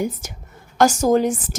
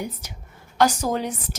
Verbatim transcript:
A soul is